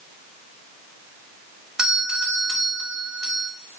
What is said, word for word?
(no speech)